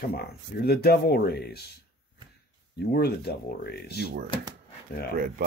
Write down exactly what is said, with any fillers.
Come on. You're the Devil Rays. You were the Devil Rays. You were. Yeah. Red